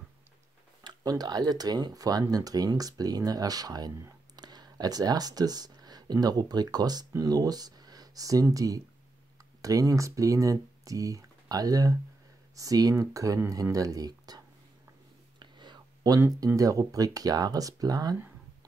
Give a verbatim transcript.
und alle Training, vorhandenen Trainingspläne erscheinen. Als erstes in der Rubrik kostenlos sind die Trainingspläne, die alle sehen können, hinterlegt. Und in der Rubrik Jahresplan